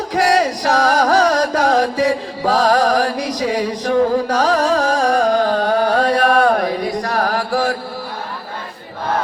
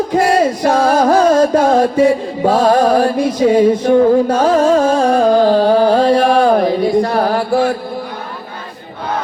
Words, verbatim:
শাহাদাতের বাণী সে শোনায় রে সাগর